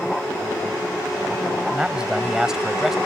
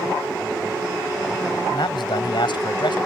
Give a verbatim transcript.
And that was done, he asked for a dress